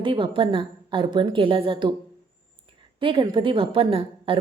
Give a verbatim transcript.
गणपती बाप्पांना अर्पण केला जातो. ते गणपती बाप्पांना